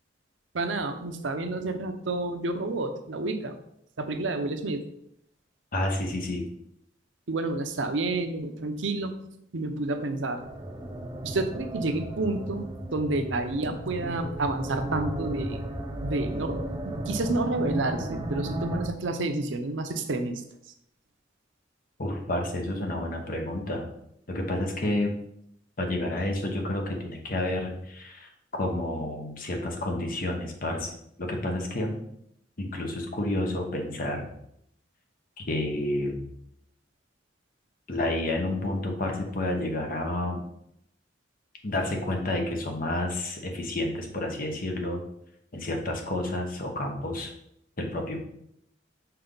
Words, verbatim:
Pana, está viendo hace rato Yo Robot, la ubica, la película de Will Smith. Ah, sí, sí, sí. Y bueno, me la estaba viendo, muy tranquilo, y me puse a pensar, ¿usted cree que llegue un punto donde la I A pueda avanzar tanto de, de no, quizás no rebelarse, pero sí tomar esa clase de decisiones más extremistas? Uf, parce, eso es una buena pregunta. Lo que pasa es que para llegar a eso yo creo que tiene que haber como ciertas condiciones, parce. Lo que pasa es que incluso es curioso pensar que la I A en un punto, parce, pueda llegar a darse cuenta de que son más eficientes, por así decirlo, en ciertas cosas o campos del propio